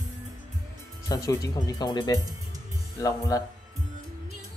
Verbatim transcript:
Samsung chín không chín không D B Long Lân.